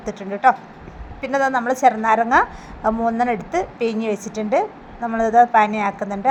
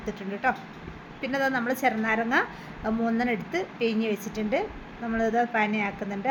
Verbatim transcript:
എടുത്തിട്ടുണ്ട് കേട്ടോ. പിന്നെ അത് നമ്മൾ ചെറുനാരങ്ങ മൂന്നെണ്ണം എടുത്ത് പിഴിഞ്ഞ് വെച്ചിട്ടുണ്ട്. നമ്മളിത് പാനിയാക്കുന്നുണ്ട്.